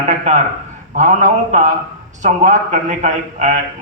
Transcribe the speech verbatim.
नाटककार भावनाओं का संवाद करने का एक